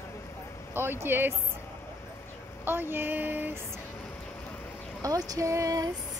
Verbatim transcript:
Oh yes. Oh yes. Oh yes.